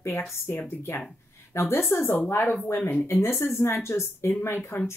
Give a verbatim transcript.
backstabbed again. Now, this is a lot of women, and this is not just in my country.